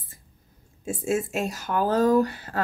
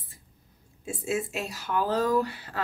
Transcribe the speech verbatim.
This is a hollow